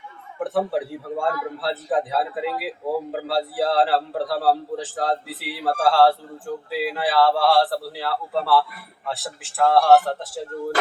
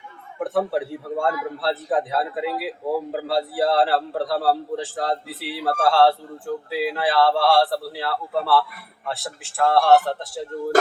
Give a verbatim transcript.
प्रथम पर जी भगवान ब्रह्मा जी का ध्यान करेंगे। ओम ब्रह्मज्ञानम प्रथमं पुरस्ताद्दिशीमतः सुरुचोक्तेन यावः सपुन्या उपमा अशब्दिष्ठाः सतश्च जो